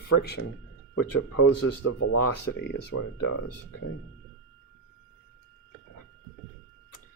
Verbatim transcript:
friction, which opposes the velocity, is what it does. Okay.